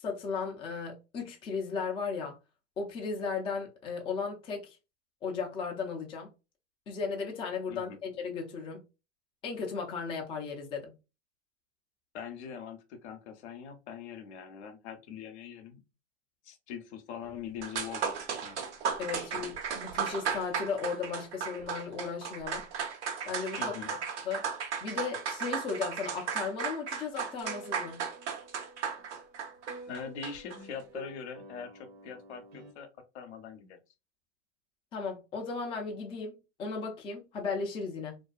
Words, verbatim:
satılan e, üç prizler var ya, o prizlerden e, olan tek ocaklardan alacağım. Üzerine de bir tane Hı buradan hı. tencere götürürüm. En kötü makarna yapar yeriz dedim. Bence de mantıklı kanka. Sen yap, ben yerim yani. Ben her türlü yemeği yerim. Street food falan midemizi bozmasın şimdi. Evet, şimdi gitmişiz tatile, orada başka sorunlarla uğraşmayalım. Bence bu Hı çok hı. mantıklı. Bir de şeyi soracağım sana, aktarmalı mı uçacağız, aktarmasız mı? Ee, değişir fiyatlara göre. Eğer çok fiyat farkı yoksa aktarmadan gideriz. Tamam, o zaman ben bir gideyim, ona bakayım, haberleşiriz yine.